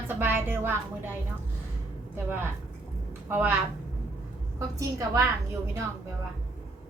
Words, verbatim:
สบายเด้อว่างมื้อใดเนาะแต่ว่าเพราะว่าความจริงก็ว่างอยู่พี่น้องแบบว่า